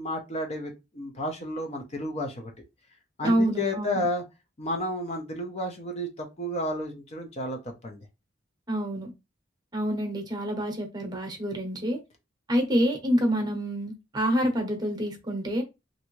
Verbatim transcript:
మాట్లాడే వ్యక్ భాషల్లో మన తెలుగు భాష ఒకటి. అవును. అందుచేత అవును. మనం మన తెలుగు భాష గురించి తక్కువగా ఆలోచించడం చాలా తప్పండి. అవును. అవునండి. చాలా బా చెప్పారు భాష గురించి. అయితే ఇంక మనం ఆహార పద్ధతులు తీసుకుంటే